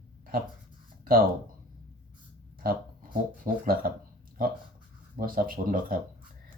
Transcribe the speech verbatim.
ทับเก้าทับหกหกแล้วครับเพราะว่าสับสนหรอกครับ